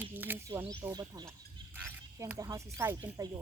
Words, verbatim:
ดีมีสวนมีโตบ่ทันละเพียงแต่เฮาสิใส่เป็นประโยชน์